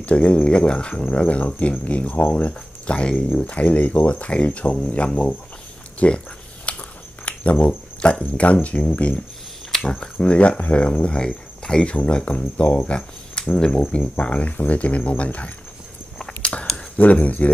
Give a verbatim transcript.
最緊要一個人衡量一個人我健唔健康咧，就係、是、要睇你嗰個體重有冇即係有冇突然間轉變啊！咁你一向都係體重都係咁多㗎，咁你冇變化咧，咁你證明冇問題。如果你平時